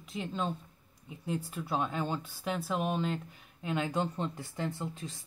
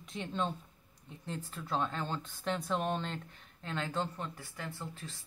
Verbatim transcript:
no, it needs to dry. I want to stencil on it, and I don't want the stencil to